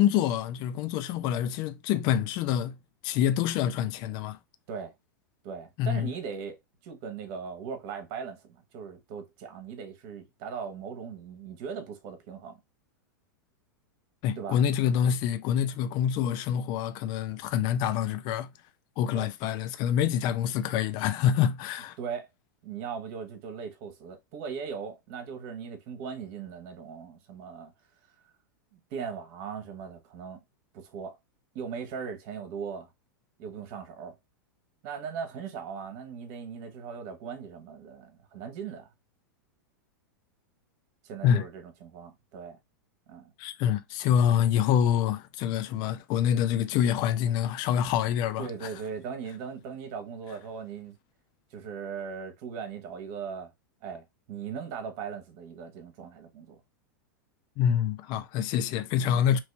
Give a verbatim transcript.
工作就是工作生活来说，其实最本质的企业都是要赚钱的嘛。对对，但是嗯你得就跟那个 work-life balance 嘛，就是都讲你得是达到某种你你觉得不错的平衡，对，对吧？国内这个东西，国内这个工作生活啊可能很难达到这个 work-life balance，可能没几家公司可以的。对，你要不就就就累臭死。不过也有，那就是你得凭关系进的那种什么电网什么的，可能不错，又没事儿，钱又多，又不用上手。那那那很少啊，那你得你得至少有点关系什么的，很难进的。现在就是这种情况，对，嗯，是，希望以后这个什么国内的这个就业环境能稍微好一点儿吧。对对对，等你等等你找工作的时候，你就是祝愿你找一个，哎，你能达到 balance 的一个这种状态的工作。嗯，好，那谢谢，非常的